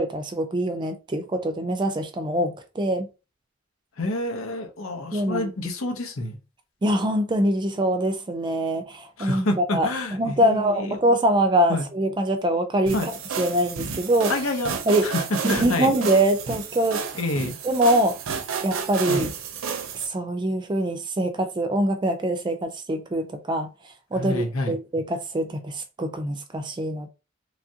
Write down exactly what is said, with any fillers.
たらすごくいいよねっていうことで目指す人も多くて、へえ、わあ、それでも、理想ですね。いや、本当に理想ですね。なんか、本当あの、おへえ、父様がはい、そういう感じだったらお分かりはい。かもしれないんですけど、やっあ、いやいや、ぱり、日はい。本で東京ええ、でも、やっぱはい。り、そういう風に生活音楽だけで生活していくとか、踊りはい、はい。で生活するってやっぱりすっごく難しいの